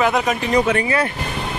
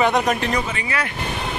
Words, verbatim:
पैदल कंटिन्यू करेंगे